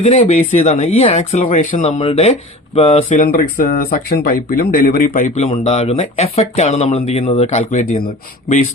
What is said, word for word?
ഇതിനെ ബേസ് ചെയ്താണ് ഈ ആക്സിലറേഷൻ നമ്മളുടെ സിലിണ്ടറിക് സക്ഷൻ പൈപ്പിലും ഡെലിവറി പൈപ്പിലും ഉണ്ടാകുന്ന എഫക്റ്റ് ആണ് നമ്മൾ എന്ത് ചെയ്യുന്നത് കാൽക്കുലേറ്റ് ചെയ്യുന്നത് ബേസ്ഡ്